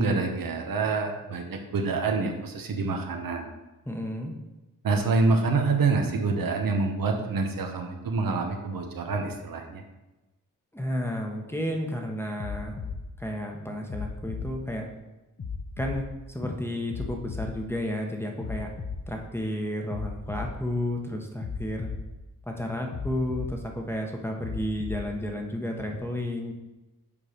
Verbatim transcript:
Gara-gara banyak godaan ya, khususnya di makanan. Mhm. Nah, selain makanan ada nggak sih godaan yang membuat finansial kamu itu mengalami kebocoran istilahnya? Nah, mungkin karena kayak penghasilanku itu kayak kan seperti cukup besar juga ya, jadi aku kayak traktir orang tua aku, terus traktir pacar aku, terus aku kayak suka pergi jalan-jalan juga, traveling.